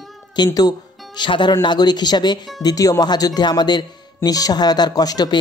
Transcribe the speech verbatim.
কিন্তু সাধারণ নাগরিক হিসাবে দ্বিতীয় মহাযুদ্ধে আমাদের নিঃসহায়তার কষ্ট পেয়ে